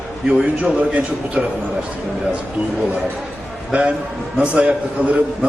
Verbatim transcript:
Bir oyuncu olarak en çok bu tarafını araştırdım birazcık, duygu olarak. Ben nasıl ayakta kalırım,